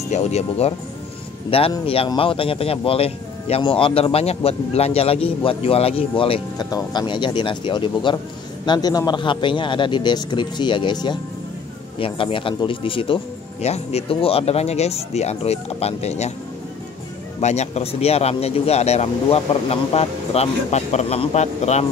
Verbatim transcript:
Setiaudia Bogor. Dan yang mau tanya-tanya boleh, yang mau order banyak buat belanja lagi, buat jual lagi boleh ke toko kami aja di Setiaudia Bogor. Nanti nomor H P-nya ada di deskripsi ya guys ya, yang kami akan tulis di situ ya. Ditunggu orderannya guys di Android Avante-nya. Banyak tersedia, RAM-nya juga ada RAM dua per enam puluh empat, RAM empat per enam puluh empat, RAM